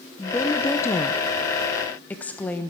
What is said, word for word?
"Benedetto!" exclaimed